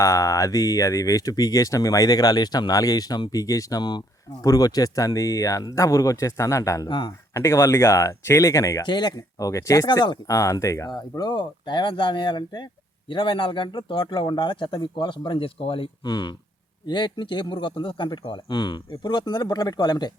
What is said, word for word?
అది అది వేస్ట్ పీకేసినాం, మేము ఐదు ఎకరాలు వేసినాం, నాలుగు వేసినాం, పీకేసినాం, పురుగు వచ్చేస్తుంది, అంతా పురుగు వచ్చేస్తుంది అంటాను. అంటే ఇక వాళ్ళు ఇక చేయలేకనే ఇక చేయలేకనే ఓకే చేస్తే అంతే. ఇక ఇప్పుడు టైవన్ జామ్ వేయాలంటే ఇరవై నాలుగు గంటలు తోటలో ఉండాలి, చెత్త బిక్కోవాలి, శుభ్రం చేసుకోవాలి, ఏ నుంచి ఏ పురుగు వస్తుందో కనిపెట్టుకోవాలి, పురుగు వస్తుందని బుట్టలు పెట్టుకోవాలి అంటే